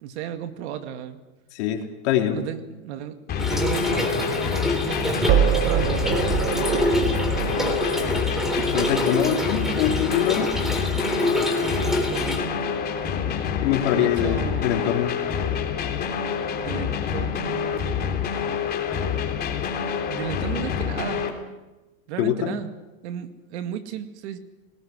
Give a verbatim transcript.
No sé, me compro otra, weón. Sí, está No, bien. te- no tengo, no tengo dinero. Perfecto, ¿no? Sí, en ese sentido, mejoraría el, el entorno. El entorno. Del entorno no es que nada. ¿Te Realmente gusta? nada. Es, es muy chill. Soy,